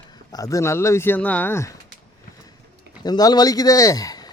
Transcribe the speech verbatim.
அது நல்ல விஷயந்தான், இருந்தாலும் வலிக்குதே.